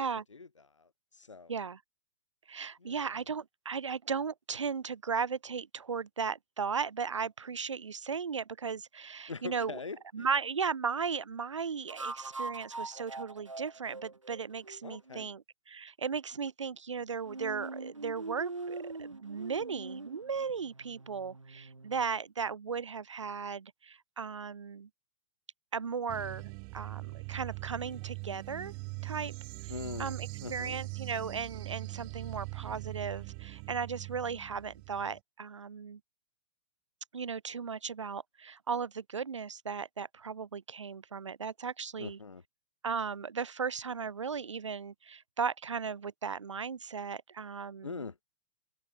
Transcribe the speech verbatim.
to Yeah. do that, so Yeah. Yeah, I yeah. don't I I don't tend to gravitate toward that thought, but I appreciate you saying it because, you know, Okay. my yeah, my my experience was so totally different, but but it makes me Okay. think it makes me think, you know, there w there there were b many, many people that that would have had, um, a more, um, kind of coming together type, um, Mm, experience, you mhm. know, and and something more positive, and I just really haven't thought, um, you know, too much about all of the goodness that that probably came from it. That's actually, Mhm. um, the first time I really even thought kind of with that mindset, um Mm.